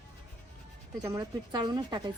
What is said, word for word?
त्याच्यामुळे पीठ चाळूनच टाकायचं.